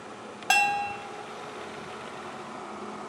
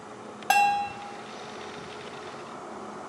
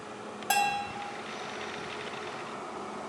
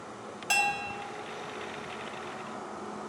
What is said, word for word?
(no speech)